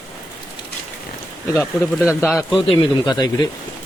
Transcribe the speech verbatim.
बघा पुढे पुढे तदाखवतोय मी तुमका आता इकडे.